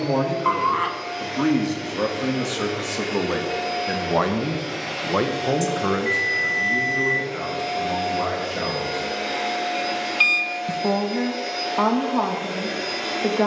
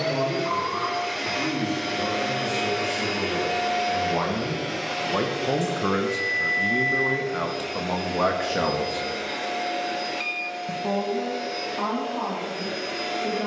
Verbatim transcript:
twenty-four, the breeze is ruffling the surface of the lake, and winding, white-foamed currents are eating their way out among black shallows. Before her, on the harbor, the